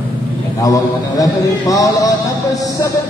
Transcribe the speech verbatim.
And now we're going to referee foul on number seven.